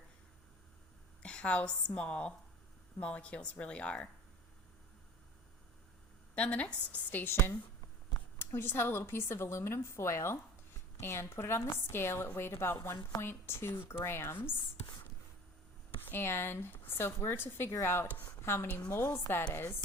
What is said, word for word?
how small molecules really are. Then the next station, we just have a little piece of aluminum foil and put it on the scale. It weighed about one point two grams. And so if we're to figure out how many moles that is,